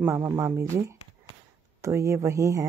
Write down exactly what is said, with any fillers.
मामा मामी जी, तो ये वही हैं